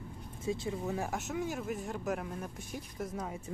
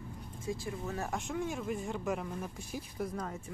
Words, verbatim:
Це червоне. А що мені робити з герберами? Напишіть, хто знаєте.